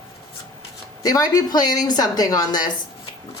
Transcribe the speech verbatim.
They might be planning something on this.